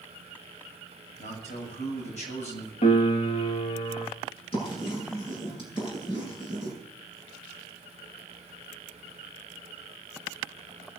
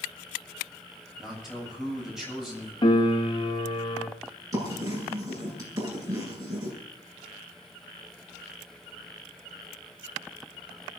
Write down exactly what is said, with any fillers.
Not tell who the chosen.